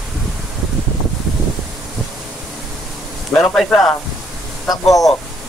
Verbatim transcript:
Meron pa isa. Takbo ako.